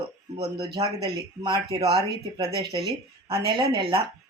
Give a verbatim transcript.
ಒಂದು ಜಾಗದಲ್ಲಿ ಮಾಡ್ತಿರೋ ಆ ರೀತಿ ಪ್ರದೇಶದಲ್ಲಿ ಆ ನೆಲನೆಲ್ಲ